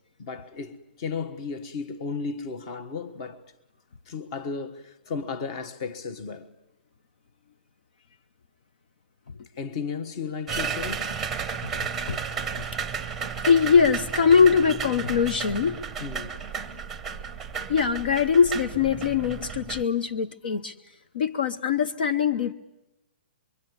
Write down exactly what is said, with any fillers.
but it cannot be achieved only through hard work, but through other from other aspects as well. Anything else you like to say? Yes, coming to my conclusion, yeah, guidance definitely needs to change with age because understanding deep